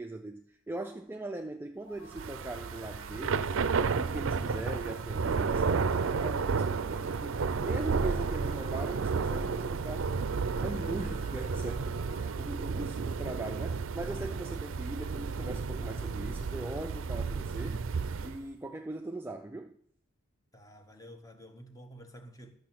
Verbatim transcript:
deles. Eu acho que tem um elemento aí, quando eles se tocaram do lado deles, o que eles fizeram e as coisas mesmo que eles roubaram, é muito diferente do trabalho, né? Mas eu sei que você tem que ir, depois a gente conversa um pouco mais sobre isso. Foi ótimo falar com você. E qualquer coisa eu tô no zap, viu? Tá, valeu, Fábio. Muito bom conversar contigo.